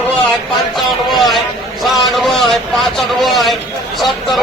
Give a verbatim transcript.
पंचानवे पंचानवे सानवे पांचनवे सत्तर